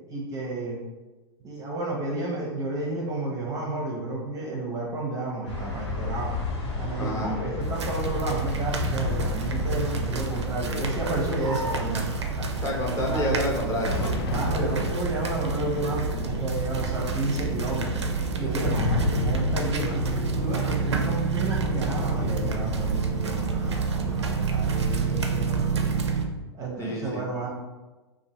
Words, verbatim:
y que, y, ah, bueno, qué día me, yo le dije como que, Juan, amor, yo creo que el lugar para donde vamos está para este lado. Y me dijo, no, ese está para el otro lado, me queda cerca, me queda lo contrario. Yo decía, pero eso es eso. O sea, constante y llega a lo contrario. Ah, pero eso ya me lo creo que va a pasar quince kilómetros. Y yo dije, no, no está bien. Entonces, bueno,